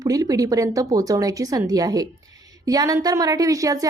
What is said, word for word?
पुढील पिढीपर्यंत पोहोचवण्याची संधी आहे। यानंतर मराठी विषयाचे